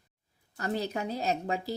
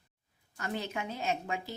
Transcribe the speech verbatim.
আমি এখানে এক বাটি